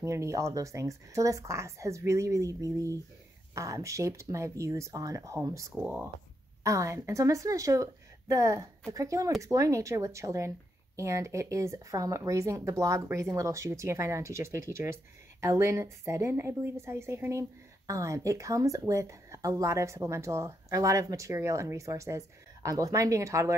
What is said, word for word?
community, all of those things. So this class has really, really, really um, shaped my views on homeschool. Um, and so I'm just going to show the, the curriculum, Exploring Nature with Children, and it is from Raising the blog Raising Little Shoots. You can find it on Teachers Pay Teachers. Ellen Seddon, I believe is how you say her name. Um, it comes with a lot of supplemental, or a lot of material and resources, um, both mine being a toddler